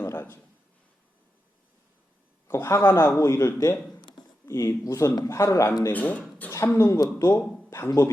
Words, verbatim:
하죠. 그러니까 화가 나고 이럴 때 이 우선 화를 안 내고 참는 것도 방법이